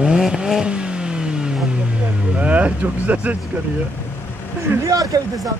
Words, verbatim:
He, çok güzel ses çıkarıyor. Niye arka vites attın?